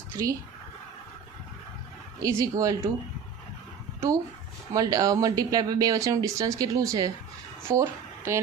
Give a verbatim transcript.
three is equal to two multiply by બે વચ્ચેનું distance કેટલું છે four.